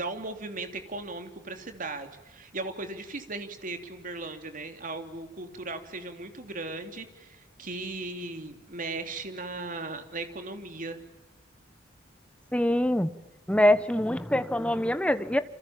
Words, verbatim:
dá um movimento econômico para a cidade. E é uma coisa difícil da gente ter aqui em Uberlândia, né? Algo cultural que seja muito grande, que mexe na, na economia. Sim, mexe muito com a economia mesmo. E